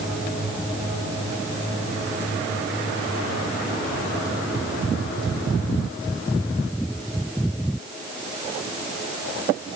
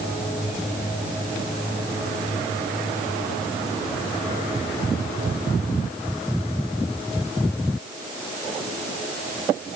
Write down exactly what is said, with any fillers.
(no speech)